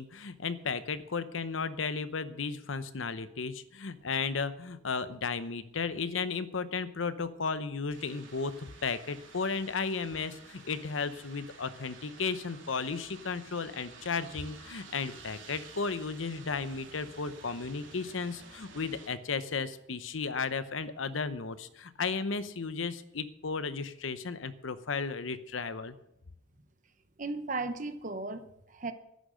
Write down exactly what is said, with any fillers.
and packet core cannot deliver these functionalities. And uh, uh, dimeter is an important protocol used in both packet core and I M S. It helps with authentication, policy control, and charging. And packet core uses dimeter for communications with H S S, P C R F, and other nodes. I M S uses it for registration and profile retrieval. In five G core,